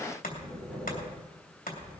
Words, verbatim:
(no speech)